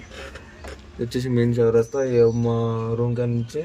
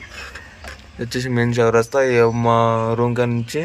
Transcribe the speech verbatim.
వచ్చేసి మెయిన్ చౌరస్తా. మా రూమ్ కాడ నుంచి